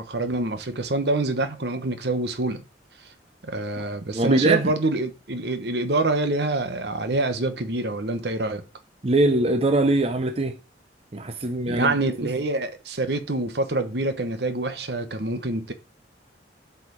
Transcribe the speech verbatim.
خرجنا من افريقيا. صن داونز ده احنا كنا ممكن نكسبه بسهوله. آه بس انا شايف وبيدافع. برضو ال- ال- ال- الاداره هي ليها عليها اسباب كبيره، ولا انت ايه رايك؟ ليه الاداره ليه عملت ايه؟ ما حسيت يعني ما يعني ان حسيتش. هي سابته فتره كبيره كان نتائجه وحشه، كان ممكن